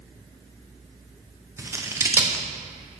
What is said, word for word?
(no speech)